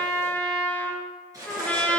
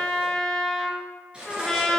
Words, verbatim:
(no speech)